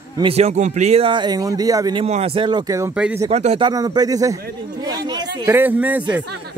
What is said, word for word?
Misión cumplida, en un día vinimos a hacer lo que don Pey dice. ¿Cuánto se tarda, don Pey dice? Tres meses. Tres meses.